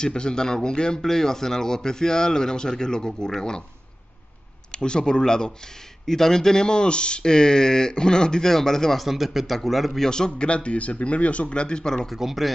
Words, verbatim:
si presentan algún gameplay o hacen algo especial, veremos a ver qué es lo que ocurre. Bueno, eso por un lado. Y también tenemos eh, una noticia que me parece bastante espectacular. BioShock gratis, el primer BioShock gratis para los que compren